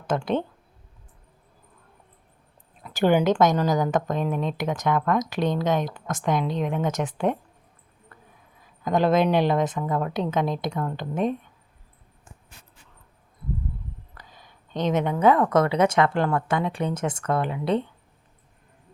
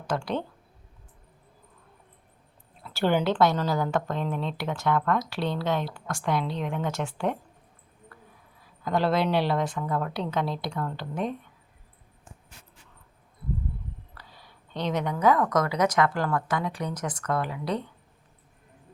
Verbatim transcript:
తోటి చూడండి పైన ఉన్నదంతా పోయింది. నీట్గా చేప క్లీన్గా వస్తాయండి ఈ విధంగా చేస్తే. అందులో వేడి నీళ్ళలో వేసాం కాబట్టి ఇంకా నీట్గా ఉంటుంది. ఈ విధంగా ఒక్కొక్కటిగా చేపల మొత్తాన్ని క్లీన్ చేసుకోవాలండి.